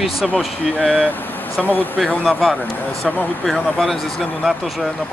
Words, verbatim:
miejscowości. Samochód pojechał na Waren. Samochód pojechał na Waren ze względu na to, że no,